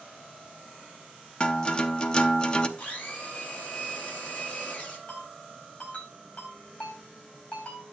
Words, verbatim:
(no speech)